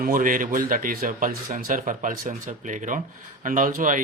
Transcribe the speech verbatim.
more variable, that is a pulse sensor for pulse sensor playground. And also I